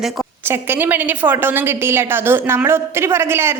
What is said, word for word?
ചെക്കൻ്റെ പെണ്ണിൻ്റെ ഫോട്ടോ ഒന്നും കിട്ടിയില്ല കേട്ടോ. അത് നമ്മൾ ഒത്തിരി പുറകിലായിരുന്നു.